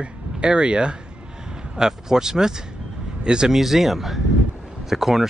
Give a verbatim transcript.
area of Portsmouth is a museum. The corner